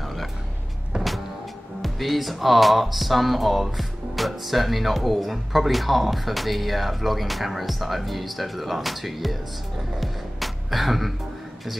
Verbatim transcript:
Now look. These are some of, but certainly not all, probably half of the uh, vlogging cameras that I've used over the last two years. Um, as you